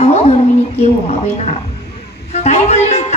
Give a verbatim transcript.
সহধর্মিনী কেউ হবে না। তাই বললেন